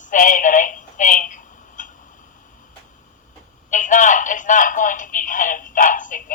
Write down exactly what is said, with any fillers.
say that I think it's not it's not going to be kind of that significant.